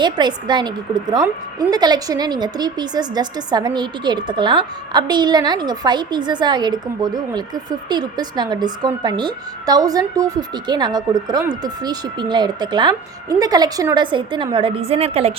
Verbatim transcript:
ஏ ப்ரைஸ்க்கு தான் இன்றைக்கி கொடுக்குறோம். இந்த கலெக்ஷனை நீங்கள் த்ரீ பீசஸ் ஜஸ்ட்டு செவன் எயிட்டிக்கு எடுத்துக்கலாம். அப்படி இல்லைனா நீங்கள் ஃபைவ் பீசஸாக எடுக்கும்போது உங்களுக்கு ஃபிஃப்டி ருபீஸ் நாங்கள் டிஸ்கவுண்ட் பண்ணி தௌசண்ட் டூ ஃபிஃப்டிக்கே நாங்கள் கொடுக்குறோம். வித் ஃப்ரீ ஷிப்பிங்கில் எடுத்துக்கலாம். இந்த கலெக்ஷனோட சேர்த்து நம்மளோட டிசைனர் கலெக்ஷன்